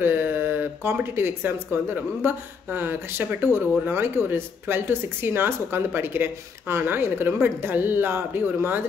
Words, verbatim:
Competitive எக்ஸாம்ஸ்க்கு வந்து ரொம்ப கஷ்டப்பட்டு ஒரு ஒரு நாளைக்கு ஒரு டுவெல் டு சிக்ஸ்டீன் ஹவர்ஸ் உட்காந்து படிக்கிறேன். ஆனால் எனக்கு ரொம்ப டல்லாக அப்படி ஒரு மாதிரி